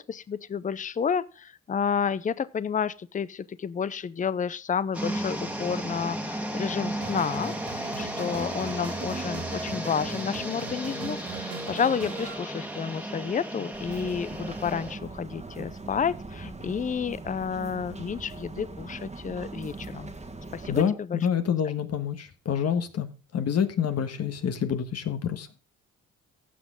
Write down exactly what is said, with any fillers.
Спасибо тебе большое. А, я так понимаю, что ты все-таки больше делаешь самый большой упор на режим сна, что он нам очень, очень важен нашему организму. Пожалуй, я прислушаюсь к твоему совету и буду пораньше уходить э, спать и э, меньше еды кушать э, вечером. Спасибо Да, тебе да, большое это за должно совет. помочь. Пожалуйста, обязательно обращайся, если будут еще вопросы.